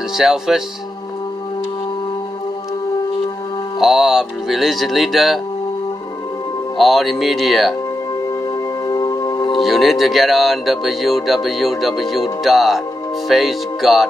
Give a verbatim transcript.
Selfish. All religious leader, all the media. You need to get on w w w dot face god